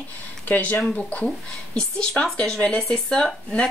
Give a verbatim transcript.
que j'aime beaucoup. Ici, je pense que je vais laisser ça